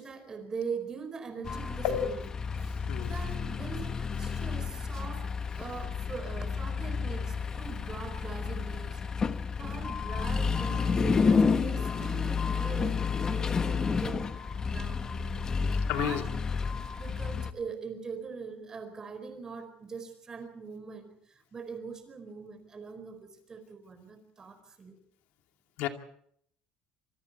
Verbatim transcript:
that, uh, they give the energy to the soul. Hmm. Then there is a texture, soft, uh, fr- uh, frothy mix from dark rising leaves. Palm dry and tasty Amazing. Fast becomes uh, integral, uh, guiding not just front movement but emotional movement, allowing a visitor to wander thoughtfully.